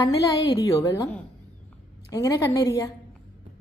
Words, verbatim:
കണ്ണിലായ എരിയോ വെള്ളം? എങ്ങനെ കണ്ണെരിയ?